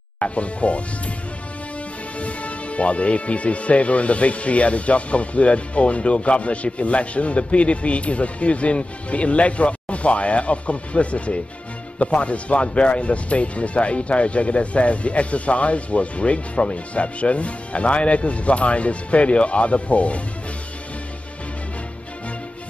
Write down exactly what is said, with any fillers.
back on course. While the A P C is savouring the victory at the just concluded Ondo governorship election, the P D P is accusing the electoral umpire of complicity. The party's flag bearer in the state, Mister Aitayo Jegede, says the exercise was rigged from inception and I N E C is behind its failure at the poll.